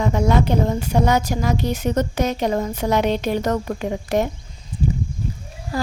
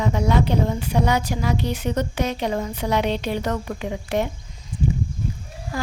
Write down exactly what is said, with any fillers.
ಆಗಲ್ಲ. ಕೆಲವೊಂದು ಸಲ ಚೆನ್ನಾಗಿ ಸಿಗುತ್ತೆ, ಕೆಲವೊಂದು ಸಲ ರೇಟ್ ಇಳಿದೋಗ್ಬಿಟ್ಟಿರುತ್ತೆ.